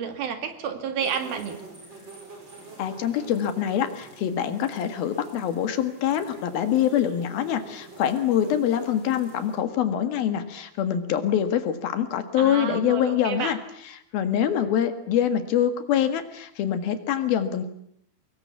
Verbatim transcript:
Lượng hay là cách trộn cho dê ăn bạn nhỉ? À, trong cái trường hợp này đó thì bạn có thể thử bắt đầu bổ sung cám hoặc là bã bia với lượng nhỏ nha, khoảng mười tới mười lăm phần trăm tổng khẩu phần mỗi ngày nè, rồi mình trộn đều với phụ phẩm cỏ tươi để À, dê rồi quen ok dần bạn. ha. Rồi nếu mà quê dê mà chưa có quen á thì mình hãy tăng dần từng